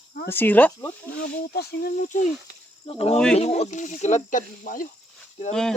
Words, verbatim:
Nasira? Nakabutas, sinan mo, Choy. Uy, kiladkad, mayo. Kiladkad.